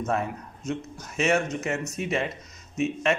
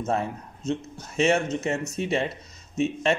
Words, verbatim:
enzyme. Here you can see that the